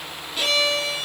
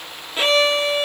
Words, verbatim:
(no speech)